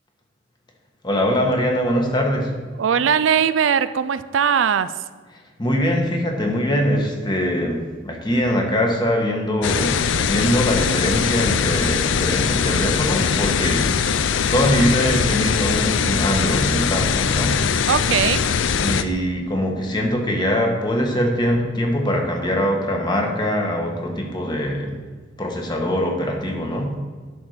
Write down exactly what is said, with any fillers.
Hola, hola Mariana, buenas tardes. Hola, Leiber, ¿cómo estás? Muy bien, fíjate, muy bien. Este, aquí en la casa viendo, viendo la diferencia entre diferentes teléfonos, porque toda mi vida he tenido un, un Android, un Samsung, ¿no? Ok, Y como que siento que ya puede ser tie- tiempo para cambiar a otra marca, a otro tipo de procesador operativo, ¿no?